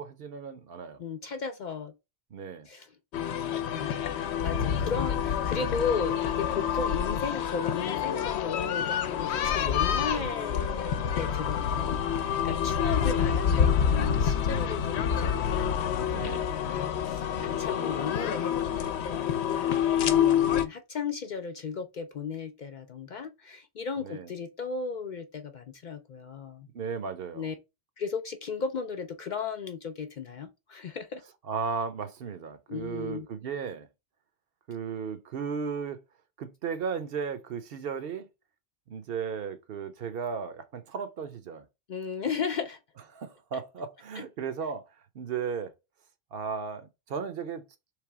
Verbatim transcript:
하지는 않아요. 음 찾아서 네. 맞아. 그런 그리고 이게 보통 인생 저는 인생적으로 같이 옛날 때 들어 그러니까 추억을 말하는 시절을 한참 학창 시절을 즐겁게 보낼 때라던가 이런 네. 곡들이 떠오를 때가 많더라고요. 네 맞아요. 네. 그래서 혹시 김건모 노래도 그런 쪽에 드나요? 아 맞습니다. 그 음. 그게 그 그 그때가 인제 그 시절이 인제 그 제가 약간 철없던 시절. 음. 그래서 인제 아 저는 이제 그